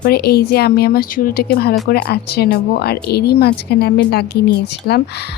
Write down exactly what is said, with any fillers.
পরে এই যে আমি আমার চুলটাকে ভালো করে আঁচড়ে নেব। আর এরই মাঝখানে আমি লাগিয়ে নিয়েছিলাম